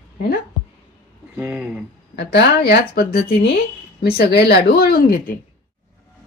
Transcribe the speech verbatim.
है ना. आता याच पद्धतीने मी सगळे लाडू वळून घेते.